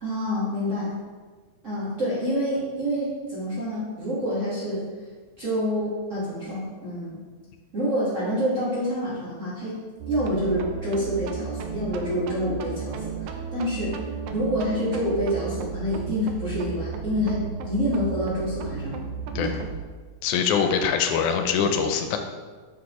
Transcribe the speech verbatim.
哦，明白。嗯，对，因为因为怎么说呢？如果他是周呃，怎么说？嗯，如果反正就到周三晚上的话，他要么就是周四被绞死，要么就是周五被绞死。但是如果他是周五被绞死的话，那一定是不是意外，因为他一定能活到周四晚上。对，所以周五被排除了，然后只有周四。但